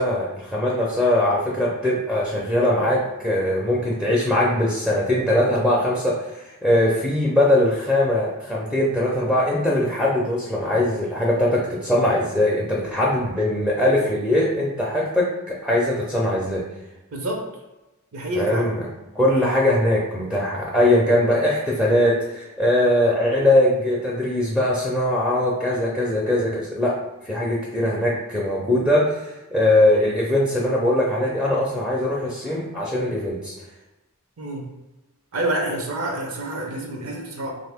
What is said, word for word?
الخامات نفسها على فكرة بتبقى شغالة معاك، آه، ممكن تعيش معاك بالسنتين تلاتة أربعة خمسة. آه، في بدل الخامة خامتين تلاتة أربعة، أنت اللي بتحدد أصلا عايز الحاجة بتاعتك تتصنع إزاي. أنت بتحدد من ألف للياء أنت حاجتك عايزة تتصنع إزاي. بالظبط، دي حقيقة فعلا. فاهم؟ كل حاجة هناك متاحة أيا كان بقى، احتفالات، آه، علاج، تدريس بقى، صناعة، كذا كذا كذا كذا. لا، في حاجات كتيرة هناك موجودة. آه، الايفنتس اللي انا بقول لك عليها دي، انا اصلا عايز اروح الصين عشان الايفنتس. مم. ايوه، لا هي صراحه، هي صراحه لازم لازم تتراح.